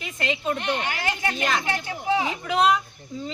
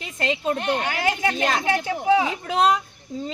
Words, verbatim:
చేయకూడదు. ఇప్పుడు